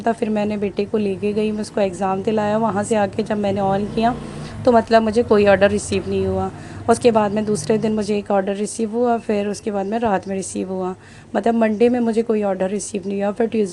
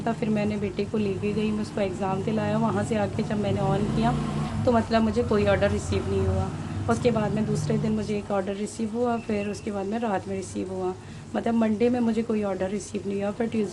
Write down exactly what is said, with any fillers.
था। फिर मैंने बेटे को लेके गई, मैं उसको एग्ज़ाम दिलाया। वहाँ से आके जब मैंने ऑन किया तो मतलब मुझे कोई ऑर्डर रिसीव नहीं हुआ। उसके बाद में दूसरे दिन मुझे एक ऑर्डर रिसीव हुआ, फिर उसके बाद में रात में रिसीव हुआ। मतलब मंडे में मुझे कोई ऑर्डर रिसीव नहीं हुआ। फिर ट्यूसडे